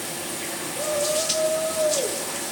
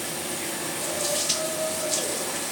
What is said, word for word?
(no speech)